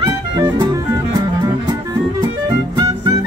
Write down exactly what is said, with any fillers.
(no speech)